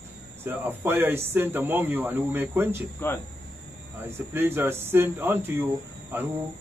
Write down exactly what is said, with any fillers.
So a fire is sent among you, and who may quench it? Go on. Uh, the plagues are sent unto you, and who